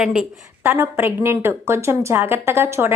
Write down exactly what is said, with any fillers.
అండి తను ప్రెగ్నెంట్, కొంచెం జాగ్రత్తగా చూడండి.